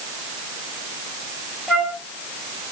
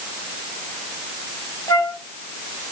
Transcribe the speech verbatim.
(no speech)